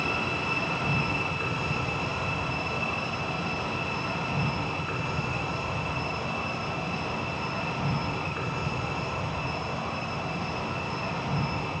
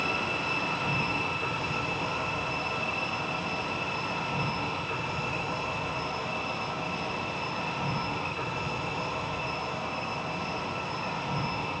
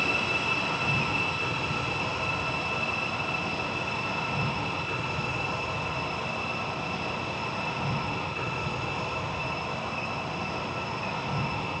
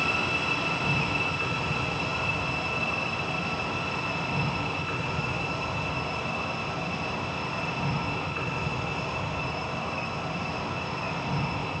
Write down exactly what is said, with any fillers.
(no speech)